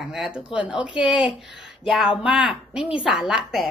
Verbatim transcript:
นะคะทุกคนโอเคยาวมากไม่มีสาระแต่